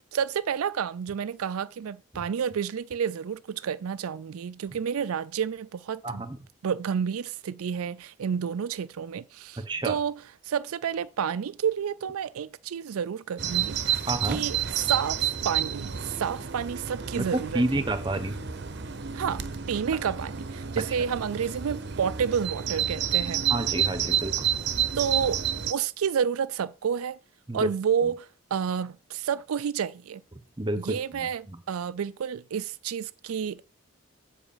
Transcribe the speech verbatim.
सबसे पहला काम जो मैंने कहा कि मैं पानी और बिजली के लिए जरूर कुछ करना चाहूंगी, क्योंकि मेरे राज्य में बहुत हाँ हाँ। ब- गंभीर स्थिति है इन दोनों क्षेत्रों में। अच्छा। तो सबसे पहले पानी के लिए तो मैं एक चीज जरूर करूंगी हाँ हाँ। कि साफ पानी, साफ पानी सबकी मतलब जरूरत पीने है। का पानी। हाँ, पीने का पानी, जिसे अच्छा। हम अंग्रेजी में पॉटेबल वाटर कहते हैं। हाँ जी हाँ जी बिल्कुल। तो उसकी जरूरत सबको है, और वो बिल्कुल आ, सबको ही चाहिए। बिल्कुल। ये मैं आ, बिल्कुल इस चीज की